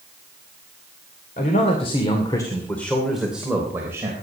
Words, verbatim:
I do not like to see young Christians with shoulders that slope like a shepherd.